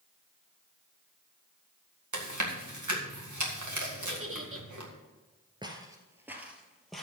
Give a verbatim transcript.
(no speech)